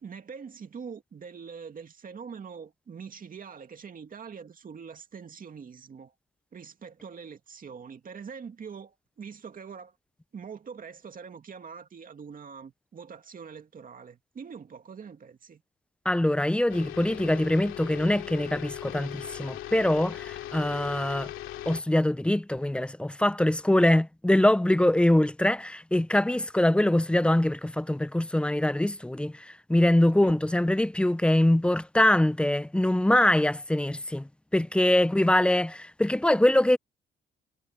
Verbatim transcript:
ne pensi tu del, del fenomeno micidiale che c'è in Italia sull'astensionismo rispetto alle elezioni? Per esempio, visto che ora molto presto saremo chiamati ad una votazione elettorale. Dimmi un po' cosa ne pensi. Allora, io di politica ti premetto che non è che ne capisco tantissimo, però eh, ho studiato diritto, quindi alle- ho fatto le scuole dell'obbligo e oltre, e capisco da quello che ho studiato anche perché ho fatto un percorso umanitario di studi, mi rendo conto sempre di più che è importante non mai astenersi, perché equivale, perché poi quello che